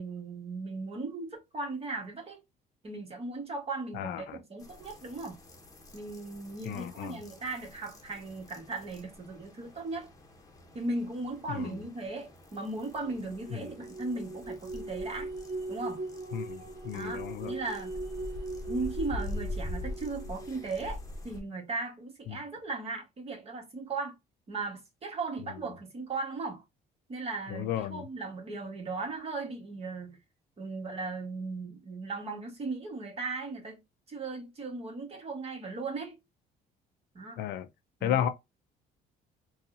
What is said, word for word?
Ừm, mình muốn vứt con như thế nào thì vứt ấy, thì mình sẽ muốn cho con mình một cái cuộc À. sống tốt nhất, đúng không? Mình nhìn thấy Ừm, con nhà ừm. người ta được học hành cẩn thận này, được sử dụng những thứ tốt nhất, thì mình cũng muốn con mình Ừm. như thế. Mà muốn con mình được như thế thì bản thân mình cũng phải có kinh tế đã, đúng không? Ừm, ừm, Đó, đúng rồi. nên là, ừm, khi mà người trẻ người ta chưa có kinh tế ấy, thì người ta cũng sẽ Ừm. rất là ngại cái việc đó là sinh con, mà s kết hôn thì bắt buộc Ừm. phải sinh con, đúng không? Nên là Đúng kết rồi. hôn là một điều gì đó nó hơi bị, ờ, ừm, gọi là, ừm, lòng vòng trong suy nghĩ của người ta ấy, người ta chưa chưa muốn kết hôn ngay và luôn ấy. Đó. À, thế là Ừm. họ